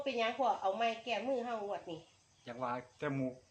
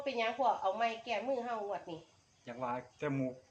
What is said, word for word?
เป็นยังพวกเอาไม้แก้มือเฮาหวดนี่จากว่าจมูก